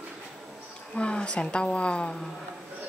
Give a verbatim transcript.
哇，成兜啊！